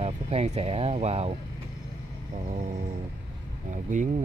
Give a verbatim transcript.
Phúc Khang sẽ vào, vào, vào viếng